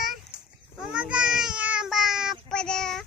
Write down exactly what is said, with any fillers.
मग